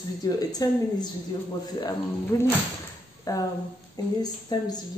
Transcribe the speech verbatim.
video, a ten minutes video, but I'm really um in this ten minutes video